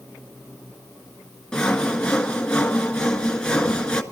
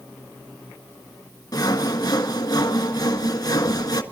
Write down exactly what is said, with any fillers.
(no speech)